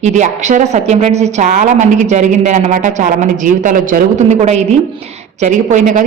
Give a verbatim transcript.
ఇది అక్షర సత్యం ఫ్రెండ్స్. చాలా మందికి జరిగిందే అన్నమాట, చాలా మంది జీవితాల్లో జరుగుతుంది కూడా. ఇది జరిగిపోయింది కాదు,